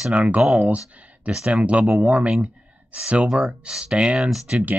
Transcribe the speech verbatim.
on goals to stem global warming, silver stands to gain.